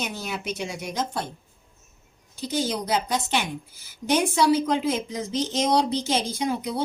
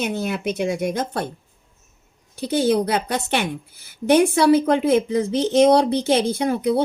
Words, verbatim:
यानी यहाँ पे चला जाएगा फाइव। ठीक है, ये हो गया आपका scanning. Then sum equal to A plus B, ए और बी के एडिशन होके वो